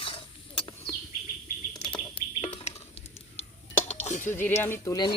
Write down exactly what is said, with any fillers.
কিছু জিরে আমি তুলে